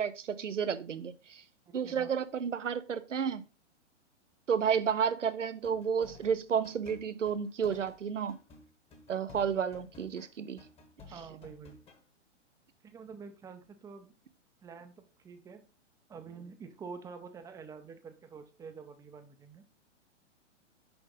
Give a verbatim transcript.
Extra चीजें रख देंगे। दूसरा अगर अपन बाहर करते हैं तो भाई बाहर कर रहे हैं तो वो रिस्पॉन्सिबिलिटी तो उनकी हो जाती है ना, हॉल वालों की जिसकी भी। हाँ भाई भाई ठीक है, मतलब मेरे ख्याल से तो प्लान तो ठीक है। अभी इसको थोड़ा बहुत है ना एलाबरेट करके सोचते हैं जब अगली बार मिलेंगे।